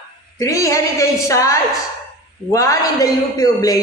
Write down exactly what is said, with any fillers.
three heritage sites, one in the U P of Leyte,